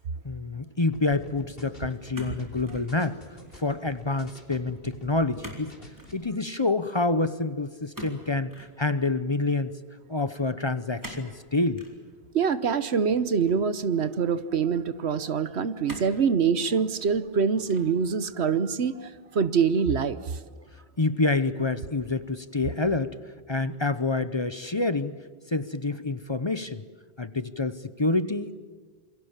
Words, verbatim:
Mm, U P I puts the country on a global map for advanced payment technology. It is, it is a show how a simple system can handle millions of uh, transactions daily. Yeah, cash remains a universal method of payment across all countries. Every nation still prints and uses currency for daily life. U P I requires user to stay alert and avoid uh, sharing sensitive information. A digital security